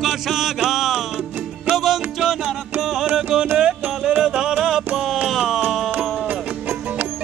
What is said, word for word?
কষাঘা প্রবঞ্চনার প্রহর গনে কালের ধারা পা